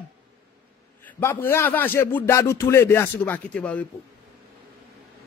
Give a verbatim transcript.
va ravager bout d'adou tous les deux si nous pas quitter ba repos.